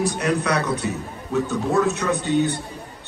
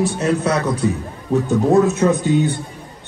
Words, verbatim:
and faculty with the Board of Trustees